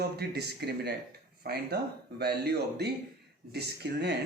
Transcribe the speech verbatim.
of the discriminant. Find the value of the discriminant